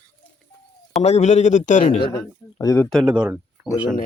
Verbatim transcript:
আমরা কি ভিলারিকে ধরতে পারিনি? আজ ধরতে হলে ধরেন, সমস্যা নেই।